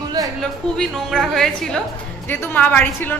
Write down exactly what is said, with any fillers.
এগুলো খুবই নোংরা হয়েছিল যেহেতু মা বাড়ি ছিল